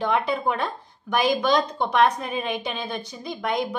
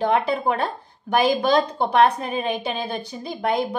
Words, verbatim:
Daughter కూడా by birth కొపాసనరీ right అనేది వచ్చింది. బై